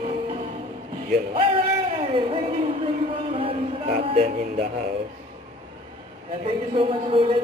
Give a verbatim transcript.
Yun. Top ten in the house. And thank you so much, Lola.